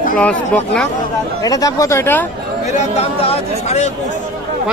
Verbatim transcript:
Cross বকনা, এটা দাম কত? এটা এর দাম আছে সাড়ে একুশ।